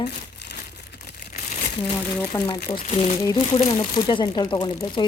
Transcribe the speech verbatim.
ನೋಡಿ ಓಪನ್ ಮಾಡಿ ತೋರಿಸ್ತೀನಿ ನಿಮಗೆ. ಇದು ಕೂಡ ನಾನು ಪೂಜಾ ಸೆಂಟ್ರಲ್ಲಿ ತೊಗೊಂಡಿದ್ದೆ. ಸೊ